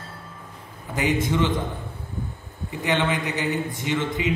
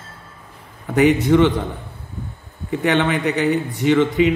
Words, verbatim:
आता हे झिरो झालं की त्याला माहिती आहे का हे झिरो थ्री